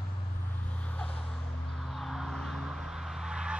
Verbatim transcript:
(no speech)